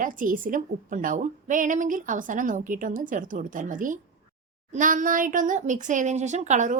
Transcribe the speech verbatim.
ചീസിലും ഉപ്പുണ്ടാവും. വേണമെങ്കിൽ അവസാനം നോക്കിയിട്ടൊന്ന് ചേർത്ത് കൊടുത്താൽ മതി. നന്നായിട്ടൊന്ന് മിക്സ് ചെയ്തതിന് ശേഷം കളർ